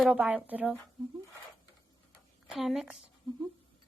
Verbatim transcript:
Little by little. Mm-hmm. Can I mix? Mm-hmm.